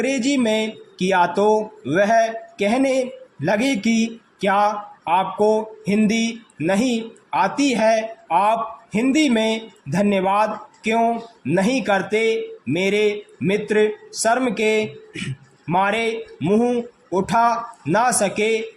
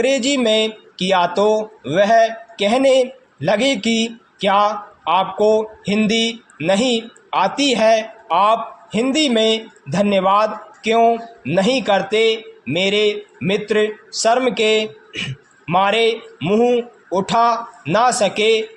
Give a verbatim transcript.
अंग्रेजी में किया तो वह कहने लगे कि क्या आपको हिंदी नहीं आती है? आप हिंदी में धन्यवाद क्यों नहीं करते? मेरे मित्र शर्म के मारे मुंह उठा ना सके।